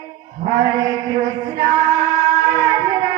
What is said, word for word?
Hare Krishna.